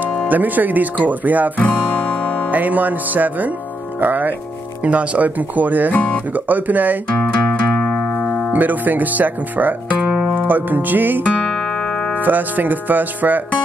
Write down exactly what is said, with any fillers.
Let me show you these chords. We have A minor seven, alright, nice open chord here. We've got open A, middle finger second fret, open G, first finger first fret,